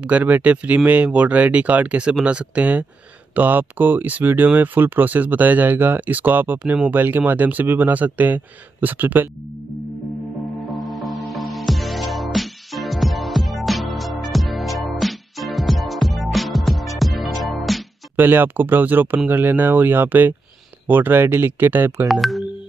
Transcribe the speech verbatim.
घर बैठे फ्री में वोटर आईडी कार्ड कैसे बना सकते हैं, तो आपको इस वीडियो में फुल प्रोसेस बताया जाएगा। इसको आप अपने मोबाइल के माध्यम से भी बना सकते हैं। तो सबसे पहले पहले आपको ब्राउज़र ओपन कर लेना है और यहाँ पे वोटर आईडी लिख के टाइप करना है।